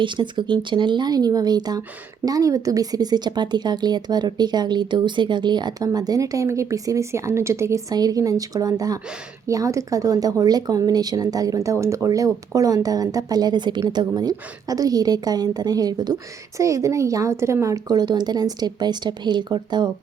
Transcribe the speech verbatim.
ವೈಷ್ಣವ್ಸ್ cooking channel. ನಾನು ನಿಮ್ಮ ವೇದ. ನಾನಿವತ್ತು ಬಿಸಿ ಬಿಸಿ ಚಪಾತಿಗಾಗಲಿ ಅಥವಾ ರೊಟ್ಟಿಗಾಗಲಿ ದೋಸೆಗಾಗಲಿ ಅಥವಾ ಮಧ್ಯಾಹ್ನ ಟೈಮಿಗೆ ಬಿಸಿ ಬಿಸಿ ಅನ್ನ ಜೊತೆಗೆ ಸೈಡ್ಗೆ ನಂಚ್ಕೊಳ್ಳುವಂತಹ ಯಾವುದಕ್ಕಾದರೂ ಅಂತ ಒಳ್ಳೆ ಕಾಂಬಿನೇಷನ್ ಅಂತ ಆಗಿರುವಂಥ ಒಂದು ಒಳ್ಳೆ ಒಪ್ಕೊಳ್ಳುವಂಥ ಪಲ್ಯ ರೆಸಿಪಿನ ತೊಗೊಂಬನ್ನಿ. ಅದು ಹೀರೆಕಾಯಿ ಅಂತಲೇ ಹೇಳ್ಬೋದು. ಸೊ ಇದನ್ನು ಯಾವ ಥರ ಮಾಡ್ಕೊಳ್ಳೋದು ಅಂತ ನಾನು ಸ್ಟೆಪ್ ಬೈ ಸ್ಟೆಪ್ ಹೇಳ್ಕೊಡ್ತಾ ಹೋಗ್ತೀನಿ.